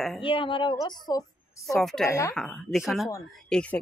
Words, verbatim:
ये हमारा होगा सॉफ्ट सॉफ्ट है। हाँ दिखाना एक सेकंड।